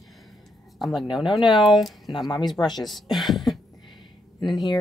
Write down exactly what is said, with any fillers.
I'm like, no, no, no, not mommy's brushes. And then here